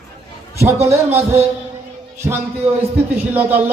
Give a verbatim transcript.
সকলের মাঝে শান্তি ও স্থিতিশীলতা